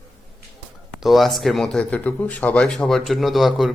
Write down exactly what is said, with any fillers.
তো আজকের মতো এতটুকু। সবাই সবার জন্য দোয়া করবেন।